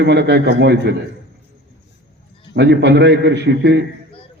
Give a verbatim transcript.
मला काय कमवायचं नाही. माझी पंधरा एकर शेती